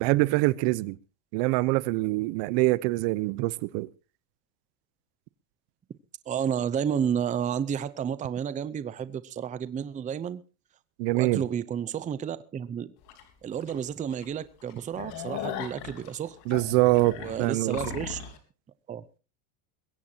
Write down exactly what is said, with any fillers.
بحب الفراخ الكريسبي اللي هي معموله في المقليه كده زي البروستو كده. اه انا دايما آه، عندي حتى مطعم هنا جنبي بحب بصراحه اجيب منه دايما، واكله جميل. بيكون سخن كده يعني. الاوردر بالذات لما يجي لك بسرعه بصراحه الاكل بيبقى سخن بالظبط ولسه فعلا. بقى فريش. اه